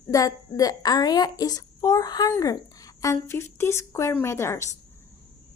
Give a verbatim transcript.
that the area is four hundred fifty square meters.